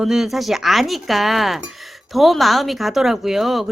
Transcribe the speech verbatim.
저는 사실 아니까 더 마음이 가더라고요.